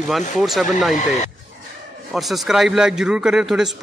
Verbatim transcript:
one four seven nine ते और subscribe like जरूर करें थोड़े